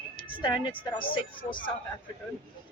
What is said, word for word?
standards that are set for South Africa.